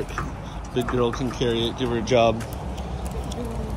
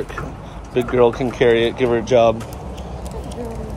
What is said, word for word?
Big girl can carry it. Give her a job.